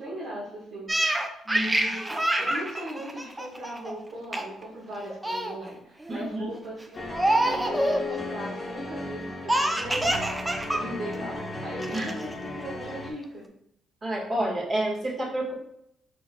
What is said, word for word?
Sem graça, assim. Principalmente se a gente comprar roupa online. Eu compro várias coisas online. Mas roupas, eu vou comprar muitas vezes. Legal. Aí eu tenho uma dica. Ai, olha, é, você tá preocupado.